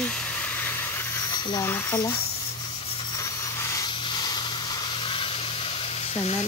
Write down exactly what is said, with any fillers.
Wala na pala. Sana